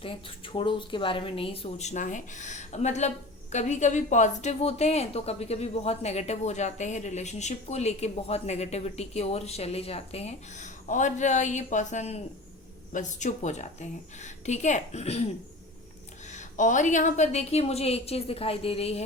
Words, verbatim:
हैं, छोड़ो उसके बारे में नहीं सोचना है। मतलब कभी कभी पॉजिटिव होते हैं तो कभी कभी बहुत नेगेटिव हो जाते हैं, रिलेशनशिप को लेके बहुत नेगेटिविटी की ओर चले जाते हैं और ये पर्सन बस चुप हो जाते हैं, ठीक है। और यहाँ पर देखिए मुझे एक चीज़ दिखाई दे रही है